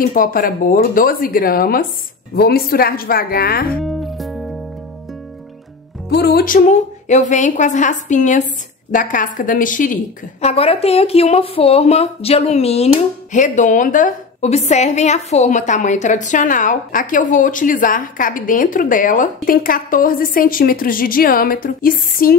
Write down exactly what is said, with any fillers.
Em pó para bolo, doze gramas. Vou misturar devagar. Por último, eu venho com as raspinhas da casca da mexerica. Agora eu tenho aqui uma forma de alumínio redonda. Observem a forma tamanho tradicional. A que eu vou utilizar cabe dentro dela. Tem quatorze centímetros de diâmetro e cinco